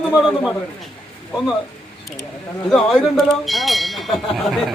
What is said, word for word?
ഒന്ന് ഇത് ആയിരം ഉണ്ടല്ലോ.